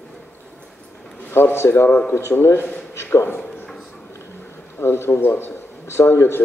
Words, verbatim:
Հարցեր, առարկություններ չկան, ընդունված է, քսանյոթ